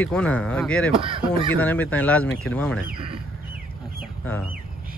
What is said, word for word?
कोना गेरे फोन की तने भी तने लाजमी खिदमा मने अच्छा हां